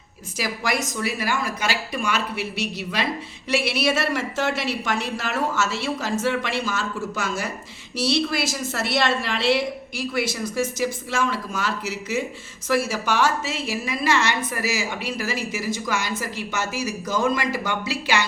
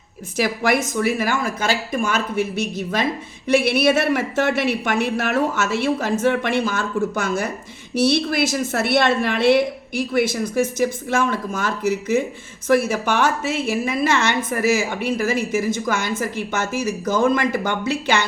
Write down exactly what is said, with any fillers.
Step wise சொல்லியிருந்தேன்னா உனக்கு correct mark will be given. இல்லை any other மெத்தடில் நீ பண்ணியிருந்தாலும் அதையும் கன்சிடர் பண்ணி மார்க் கொடுப்பாங்க. நீ ஈக்குவேஷன் சரியாக இருந்தனாலே ஈக்குவேஷன்ஸ்க்கு ஸ்டெப்ஸ்க்குலாம் உனக்கு மார்க் இருக்குது. ஸோ இதை பார்த்து என்னென்ன ஆன்சரு அப்படின்றத நீ தெரிஞ்சுக்கோ. ஆன்சர் கீ பார்த்து இது கவர்மெண்ட் பப்ளிக்